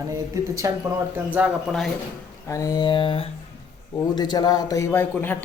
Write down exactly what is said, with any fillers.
आणि तिथं छान पण वाटतं आणि जागा पण आहे. आणि उद्याच्याला आता ही बायकोने हट्ट